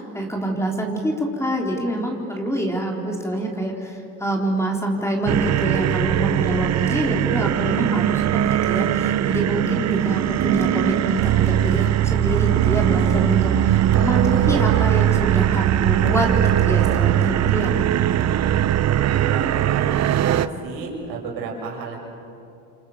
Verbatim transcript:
Kayak kebablasan gitu, Kak. Jadi memang perlu ya aku istilahnya kayak, eee, memasang timer gitu ya, kalau memang udah waktunya ya udah aku memang harus stop gitu ya. Jadi mungkin juga aku punya komitmen terhadap diri aku sendiri gitu ya, belajar untuk mematuhi apa yang sudah aku buat gitu ya istilahnya. Iya. Iya sih, eee, beberapa hal